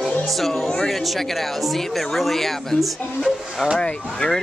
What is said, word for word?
So we're gonna check it out, see if it really happens. All right, here it is.